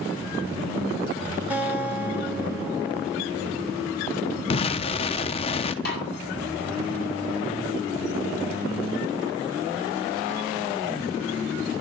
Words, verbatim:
(no speech)